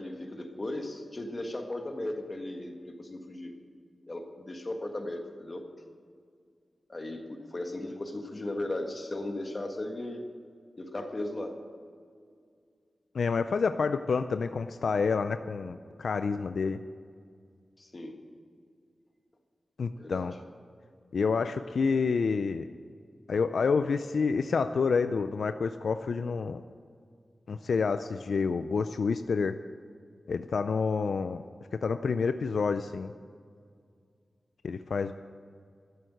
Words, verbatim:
ele fica depois, tinha que deixar a porta aberta para ele, ele conseguir fugir. Ela deixou a porta aberta, entendeu? Aí foi assim que ele conseguiu fugir, na verdade. Se ela não deixasse, ele ia ficar preso lá. É, mas fazia parte do plano também conquistar ela, né? Com o carisma dele. Sim. Então, eu acho que... Aí eu, aí eu vi esse, esse ator aí do, do Michael Scofield no, num seriado esses dias, o Ghost Whisperer. Ele tá no... Acho que ele tá no primeiro episódio, assim. Que ele faz